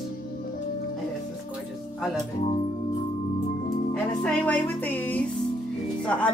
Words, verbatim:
And this is gorgeous. I love it. And the same way with these. So I